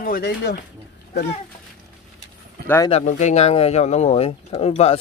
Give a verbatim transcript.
Ngồi đây luôn. Đây đặt một cây ngang này cho nó ngồi. Vợ